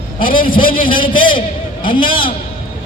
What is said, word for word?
ఆ రోజు ఫోన్ చేసి అడిగితే అన్నా